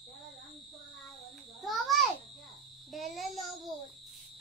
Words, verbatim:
Rồi, để lên nó buồn.